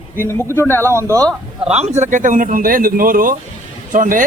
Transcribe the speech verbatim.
దీని ముక్కు చూడండి ఎలా ఉందో, రామచిలక అయితే ఉన్నట్టుంది ఎందుకు నోరు చూడండి.